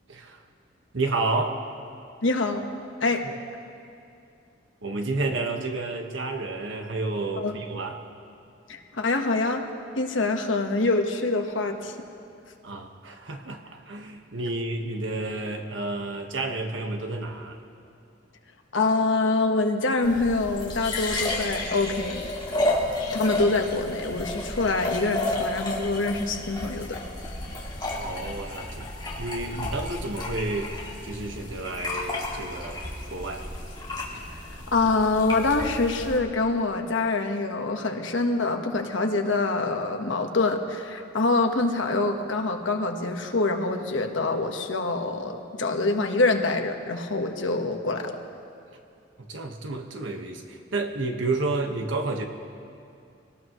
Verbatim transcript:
你好，你好，哎，我们今天聊聊这个家人还有朋友吧。好呀，好呀，听起来很有趣的话题。啊，你你的呃家人朋友们都在哪？啊、我的家人朋友大多都在 OK，他们都在国内，我是出来一个人出来，然后又认识新朋友的。哦，哇塞，你你当初怎么会就是选择来这个国外？啊、我当时是跟我家人有很深的不可调节的矛盾，然后碰巧又刚好高考结束，然后我觉得我需要找一个地方一个人待着，然后我就过来了。哦，这样子这么这么有意思。那你比如说你高考结